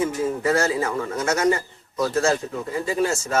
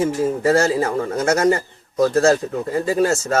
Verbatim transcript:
dadal ina unon ngadaganna oo dadaalka dhulka indhigna sida